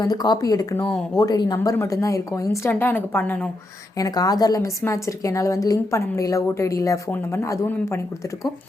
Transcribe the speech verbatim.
வந்து காப்பி எடுக்கணும், voter ID number மட்டும்தான் இருக்கும், இன்ஸ்டண்ட்டாக எனக்கு பண்ணணும், எனக்கு ஆதாரில் மிஸ் மேட்ச் இருக்குது, என்னால் வந்து லிங்க் பண்ண முடியல ஓட்டர் ஐடியில் ஃபோன் நம்பர்னு அதுவும் நம்ம பண்ணி கொடுத்துட்ருக்கோம்.